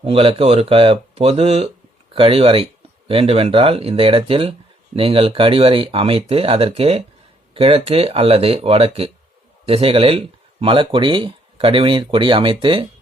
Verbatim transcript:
உங்களுக்கு ஒரு க பொது கழிவறை வேண்டுமென்றால் இந்த இடத்தில் நீங்கள் கழிவறை அமைத்து அதற்கு கிழக்கு அல்லது வடக்கு திசைகளில் மலக்குடி கழிவுநீர் குடி அமைத்து